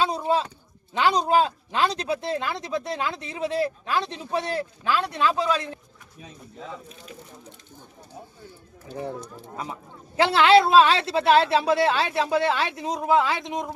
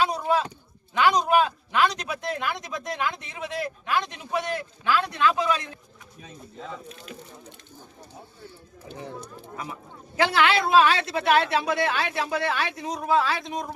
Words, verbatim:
நானூறு ரூபா நானூறு ரூபா நானூத்தி பத்து நானூத்தி பத்து நானூத்தி இருபது நானூத்தி முப்பது நானூத்தி நாற்பது ரூபாய். ஆமா கேளுங்க. ஆயிரம் ரூபாய் ஆயிரத்தி பத்து ஆயிரத்தி ஐம்பது ஆயிரத்தி ஐம்பது ஆயிரத்தி நூறு ரூபாய் ஆயிரத்தி நூறு ரூபாய்